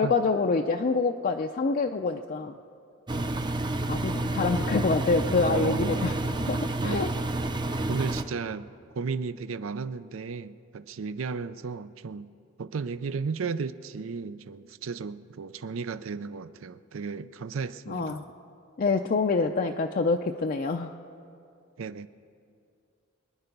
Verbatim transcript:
결과적으로 이제 한국어까지 삼 개국어니까 바람직할 것 같아요. 그 아이의 미래가. 오늘 진짜 고민이 되게 많았는데 같이 얘기하면서 좀 어떤 얘기를 해줘야 될지 좀 구체적으로 정리가 되는 것 같아요. 되게 감사했습니다. 어, 네, 도움이 됐다니까 저도 기쁘네요. 네네.